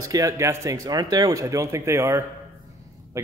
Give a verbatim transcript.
gas tanks aren't there, which I don't think they are.